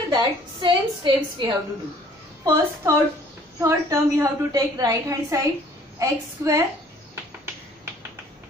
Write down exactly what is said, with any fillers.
that same steps we have to do. First third third term we have to take right hand side, x square